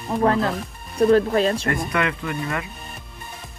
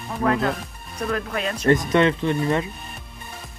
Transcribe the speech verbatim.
On voit un homme. Ça doit être Brian sûrement. Et si t'enlèves ton animal?